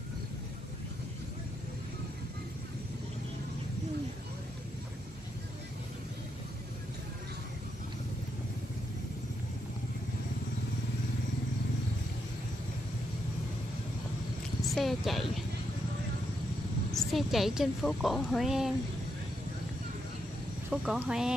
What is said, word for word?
Xe chạy Xe chạy trên phố cổ Hội An. Phố cổ Hội An